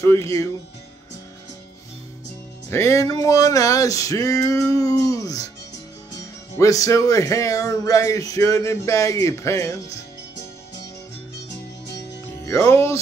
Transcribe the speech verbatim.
for you. In one-eyed shoes, with silver hair and ragged shirt and baggy pants. Your